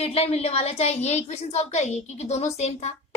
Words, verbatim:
Straight line मिलने वाला है, चाहे ये इक्वेशन सॉल्व करिए क्योंकि दोनों सेम था।